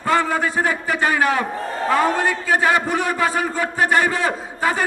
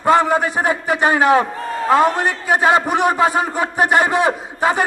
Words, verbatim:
বাংলাদেশে দেখতে চাই না। আওয়ামী লীগকে যারা ভুলুর ভাষণ করতে চাইবে তাদের